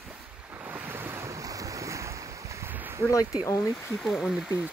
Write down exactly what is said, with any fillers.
We're like the only people on the beach.